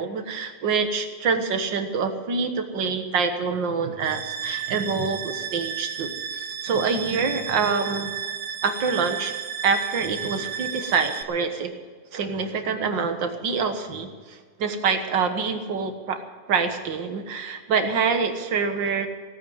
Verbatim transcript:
which transitioned to a free-to-play title known as Evolve Stage two. So a year um, after launch, after it was criticized for its sig- significant amount of D L C, despite uh, being full pr- price game, but had its server